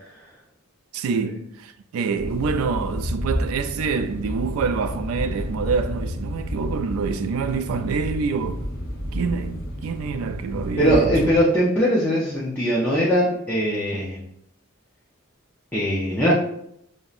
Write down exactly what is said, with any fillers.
Sí. Eh, bueno, supuesta, ese dibujo del Baphomet es moderno, y si no me equivoco, lo diseñó Eliphas Levi o quién, e- quién era que lo había Pero, eh, hecho. pero los templarios en ese sentido no eran, eh, eh, no eran